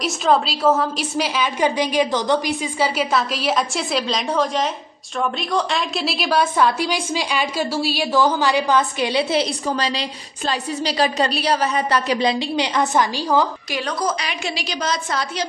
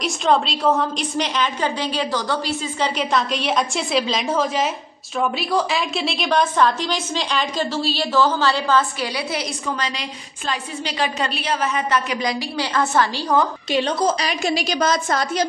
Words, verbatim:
इस स्ट्रॉबेरी को हम इसमें ऐड कर देंगे दो दो पीसेस करके, ताकि ये अच्छे से ब्लेंड हो जाए। स्ट्रॉबेरी को ऐड करने के बाद साथ ही मैं इसमें ऐड कर दूंगी ये दो हमारे पास केले थे, इसको मैंने स्लाइसिस में कट कर लिया हुआ है ताकि ब्लेंडिंग में आसानी हो। केलों को ऐड करने के बाद साथ ही